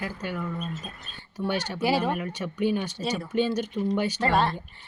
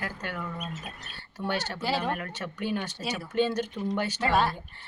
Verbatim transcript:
ಇರ್ತಾಳೆ ಅವಳು ಅಂತ ತುಂಬ ಇಷ್ಟಪಡ್ತೀನಿ. ಆಮೇಲೆ ಅವಳು ಚಪ್ಪಲಿನೂ ಅಷ್ಟೇ, ಚಪ್ಪಲಿ ಅಂದ್ರೆ ತುಂಬ ಇಷ್ಟ ಅವಳಿಗೆ.